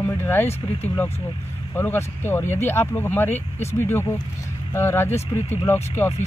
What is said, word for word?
Comedy Rajesh प्रीति blogs को follow कर सकते हो। और यदि आप लोग हमारे इस वीडियो को राजेश प्रीति ब्लॉग्स के ऑफिस